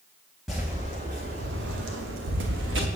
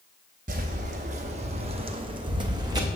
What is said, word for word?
(no speech)